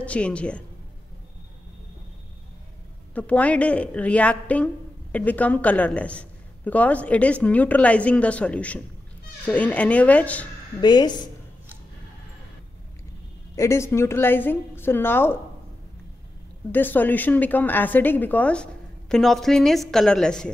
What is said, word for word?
change here. The point is reacting, it become colorless because it is neutralizing the solution. So in NaOH base, it is neutralizing. So now this solution become acidic because phenolphthalein is colorless here.